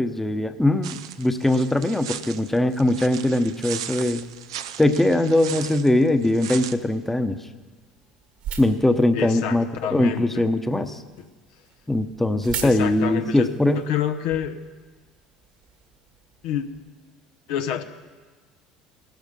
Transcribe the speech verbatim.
pues yo diría, "Mm, busquemos otra opinión, porque mucha, gen- a mucha gente le han dicho eso de, te quedan dos meses de vida y viven veinte treinta años, veinte o treinta años más, o incluso Exactamente, mucho más. Entonces ahí, exactamente. si Yo, es por, yo e- creo que, y, y, o sea,